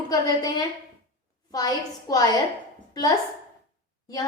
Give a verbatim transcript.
कर देते हैं, फाइव स्क्वायर प्लस यहाँ